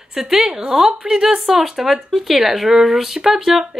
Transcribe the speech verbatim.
C'était rempli de sang, j'étais en mode nickel là, je, je suis pas bien.